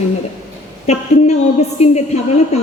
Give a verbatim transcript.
കത്തുന്ന ഓഗസ്റ്റിന്റെ ധവള